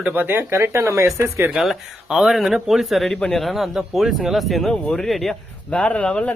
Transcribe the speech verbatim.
பாத்தீங்கன்னா கரெக்டா நம்ம எஸ்எஸ்கே இருக்காங்கல்ல, அவர் என்ன போலீஸை ரெடி பண்ணிடுறாங்கன்னா அந்த போலீஸுங்க எல்லாம் சேர்ந்து ஒரே அடியா வேற லெவல்ல